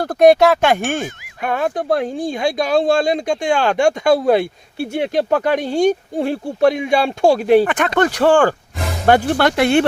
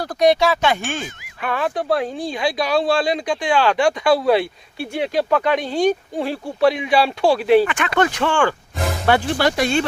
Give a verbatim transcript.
तो के का कही। हाँ तो बहनी है गाँव वाले न कते आदत है कि जे के पकड़ी ही उही के ऊपर इल्जाम ठोक दे। अच्छा कुल छोड़ बाजू बात